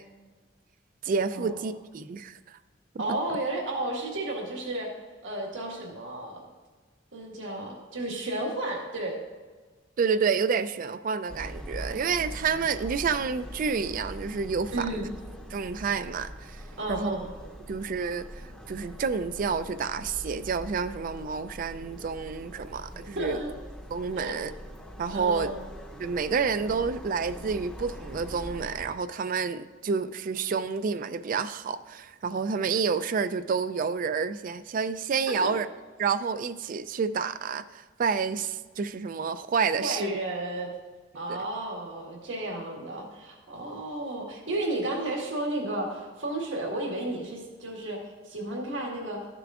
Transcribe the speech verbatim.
劫富济哦贫。哦，原来哦是这种，就是呃叫什么？嗯，叫就是玄幻，对。对对对，有点玄幻的感觉，因为他们你就像剧一样，就是有反派、嗯正派嘛，嗯然后嗯就是就是正教去打邪教，像什么茅山宗什么，就是宗门，然后哦就每个人都来自于不同的宗门，然后他们就是兄弟嘛，就比较好，然后他们一有事儿就都摇人儿，先先先摇人儿，然后一起去打。败就是什么坏的坏事。人哦，这样的哦，因为你刚才说那个风水，我以为你是就是喜欢看那个